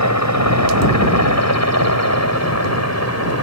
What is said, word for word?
(no speech)